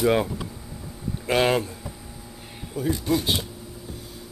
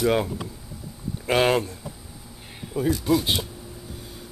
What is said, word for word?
So, um, well, here's Boots.